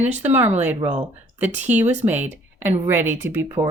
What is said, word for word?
Finish the marmalade roll. The tea was made and ready to be poured.